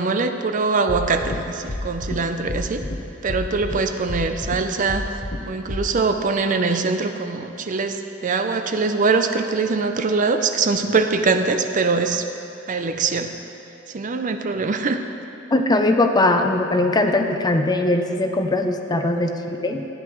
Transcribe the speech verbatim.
mole puro aguacate, así, con cilantro y así, pero tú le puedes poner salsa o incluso ponen en el centro como chiles de agua, chiles güeros, creo que le dicen en otros lados, que son súper picantes, pero es a elección. Si no, no hay problema. Acá mi papá, a mi papá le encanta el picante y él sí se compra sus tarros de chile